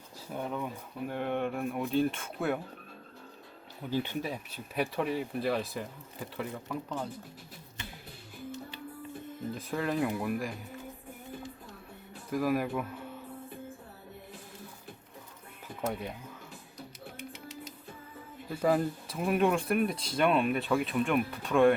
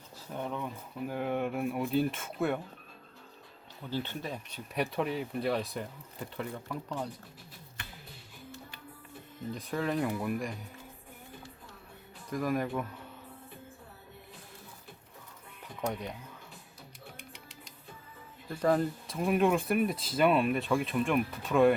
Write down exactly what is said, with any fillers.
자, 여러분, 오늘은 오딘 투고요. 오딘 투인데 지금 배터리 문제가 있어요. 배터리가 빵빵하죠. 이제 수혈량이 온 건데 뜯어내고 바꿔야 돼요. 일단 정상적으로 쓰는데 지장은 없는데 저기 점점 부풀어요.